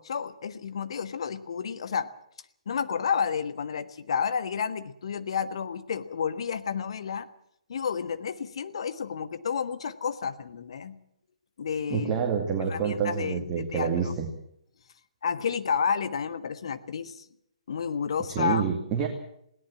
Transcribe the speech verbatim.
yo, es, como te digo, yo lo descubrí, o sea, no me acordaba de él cuando era chica. Ahora de grande que estudio teatro, viste, volví a estas novelas, digo, ¿entendés? Y siento eso, como que tomo muchas cosas, ¿entendés? De claro, te marcó entonces de, de, de teatro. Angélica Vale también me parece una actriz muy gurosa. Sí, ya.